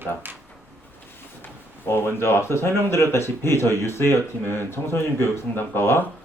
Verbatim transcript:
어, 먼저 앞서 설명드렸다시피 저희 유스웨어 팀은 청소년 교육 상담과와